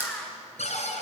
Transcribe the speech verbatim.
(no speech)